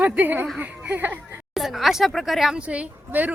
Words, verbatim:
अशा प्रकारे आमचे वेरूळ